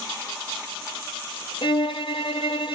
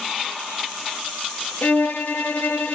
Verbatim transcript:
(no speech)